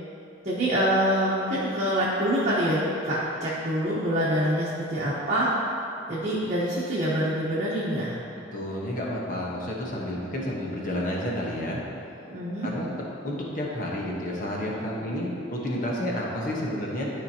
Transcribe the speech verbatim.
Jadi, eee, mungkin ke lab dulu kali ya, Kak, cek dulu gula darahnya seperti apa, jadi dari situ ya baru dibenerin ya? Betul, ini nggak apa-apa, maksudnya itu sambil mungkin sambil berjalan aja kali ya. Mhm. Karena tep untuk tiap hari gitu ya, seharian kamu ini rutinitasnya apa sih sebenarnya?